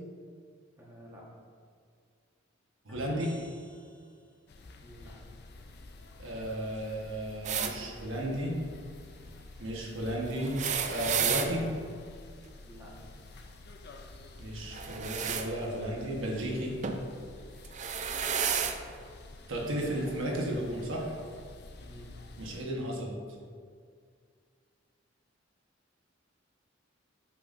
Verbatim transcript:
هولندي؟ آه مش هولندي مش هولندي كرواتي؟ مش كرواتي ولا هولندي. بلجيكي؟ انت قلت لي في مراكز الهجوم صح؟ مش ايدن هازارد.